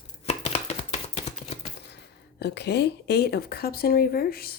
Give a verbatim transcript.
Okay, Eight of Cups in reverse.